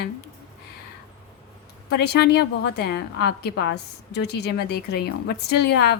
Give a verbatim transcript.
परेशानियाँ बहुत हैं आपके पास, जो चीज़ें मैं देख रही हूँ, बट स्टिल यू हैव